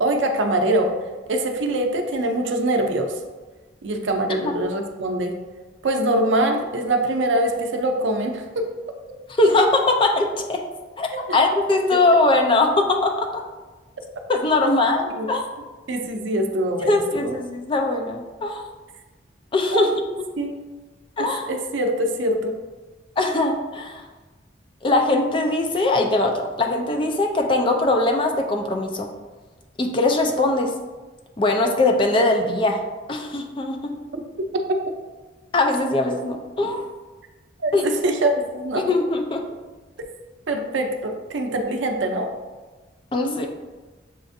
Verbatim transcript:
Oiga, camarero, ese filete tiene muchos nervios. Y el camarero le responde, pues normal, es la primera vez que se lo comen. No manches. Ay, sí estuvo bueno. Es normal. Sí, sí, sí, estuvo Sí, sí, sí, buenísimo. está bueno. Sí, es, es cierto, es cierto. La gente dice, ahí te va otro. La gente dice que tengo problemas de compromiso. ¿Y qué les respondes? Bueno, es que depende del día. A veces sí, a veces no. Sí, ya ves, no. Perfecto, qué inteligente, ¿no? Sí.